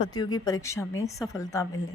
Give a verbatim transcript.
प्रतियोगी परीक्षा में सफलता मिलने